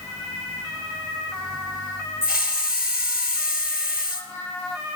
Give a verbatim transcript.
(no speech)